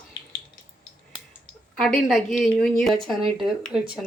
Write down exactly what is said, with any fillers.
അടി ഉണ്ടാക്കി ഇഞ്ഞു ഇഞ്ഞി വെച്ചാനായിട്ട് വെളിച്ചെണ്ണ